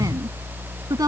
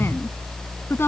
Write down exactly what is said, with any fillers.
two thousand